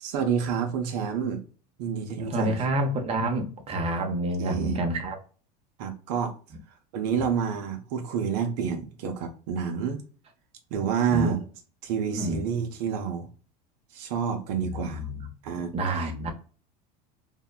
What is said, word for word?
สวัสดีครับคุณแชมป์ยินดีที่รู้จักนะสวัสดีครับคุณดำครับเน้นเย้จักเหมือนกันครับครับก็วันนี้เรามาพูดคุยแลกเปลี่ยนเกี่ยวกับหนังหรือว่าอืมทีวีอืมซีรีส์ที่เราชอบกันดีกว่าอ่าได้นะ